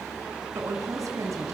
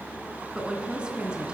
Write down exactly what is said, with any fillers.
But when close friends are